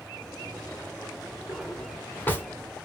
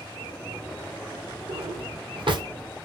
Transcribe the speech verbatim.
(no speech)